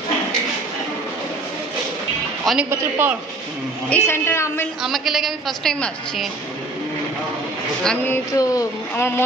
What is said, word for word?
অনেক বছর পর এই সেন্টারে আমি আমাকে লাগে আমি ফার্স্ট টাইম আসছি। আমি তো আমার